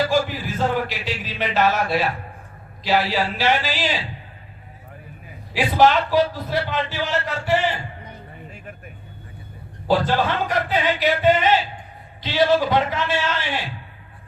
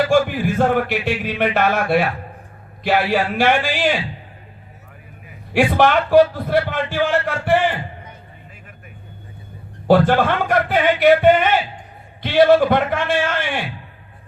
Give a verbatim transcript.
को भी reserve category में डाला गया, क्या ये अन्याय नहीं है? इस बात को दूसरे पार्टी वाले करते हैं, और जब हम करते हैं कहते हैं कि ये लोग भड़काने आए हैं।